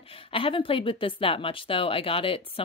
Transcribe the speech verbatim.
I haven't played with this that much though. I got it some